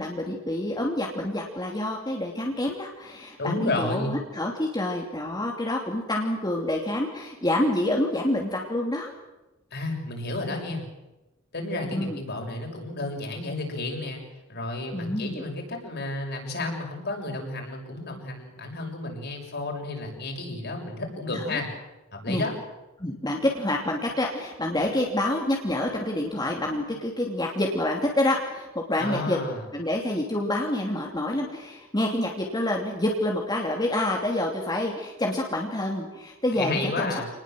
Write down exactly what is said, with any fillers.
Bạn bị bị ốm vặt, bệnh vặt là do cái đề kháng kém đó. Bạn Đúng đi bộ, rồi. hít thở khí trời, đó, cái đó cũng tăng cường đề kháng, giảm dị ứng, giảm bệnh vặt luôn đó. À, mình hiểu rồi đó nghe. Tính ra cái việc Ừm. đi bộ này nó cũng đơn giản, dễ thực hiện nè, rồi bạn chỉ cho Ừm. mình cái cách mà làm sao mà hổng có người đồng hành, mình cũng đồng hành bản thân của mình nghe phone hay là nghe cái gì đó mình thích cũng được Đó, ha, hợp lý nè, đó. ừm, bạn kích hoạt bằng cách á, bạn để cái báo nhắc nhở trong cái điện thoại bằng cái cái cái nhạc giật mà bạn thích đó đó, một đoạn nhạc giật, À. bạn để thay vì chuông báo nghe nó mệt mỏi lắm, nghe cái nhạc giật đó lên, nó giật lên một cái là bạn biết, à, tới giờ tôi phải chăm sóc bản thân, tới Nghe giờ tôi hay phải quá chăm sóc à.